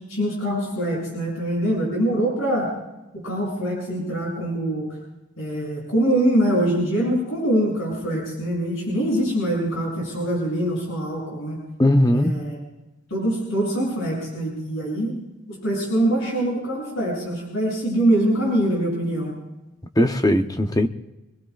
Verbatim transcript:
tinha os carros flex, né? Também lembra? Demorou para o carro flex entrar como é, comum, né? Hoje em dia é muito comum o carro flex, né? Nem, nem existe mais um carro que é só gasolina ou só álcool, né? Uhum. É, todos, todos são flex, né? E aí os preços foram baixando do carro flex. Acho que vai seguir o mesmo caminho, na minha opinião. Perfeito, entendi.